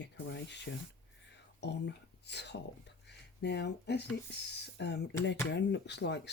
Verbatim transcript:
decoration on top. Now, as it's um, leather and looks like